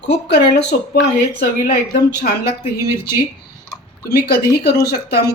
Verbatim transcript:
खूप करायला सोपं आहे, चवीला एकदम छान लागते ही मिरची. तुम्ही कधीही करू शकता.